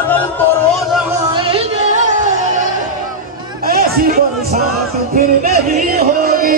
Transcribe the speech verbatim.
तो रोज आएंगे, ऐसी बरसात फिर नहीं होगी।